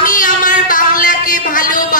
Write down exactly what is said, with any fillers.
আমি আমার বাংলাকে ভালোবাসি।